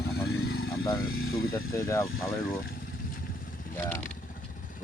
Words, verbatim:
এখন আমরা সুবিধার্থে এটা ভালো হইব এটা